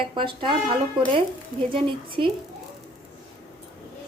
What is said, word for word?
এক পাশটা ভালো করে ভেজে নিচ্ছি।